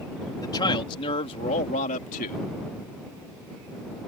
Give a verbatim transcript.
The child's nerves were all wrought up too.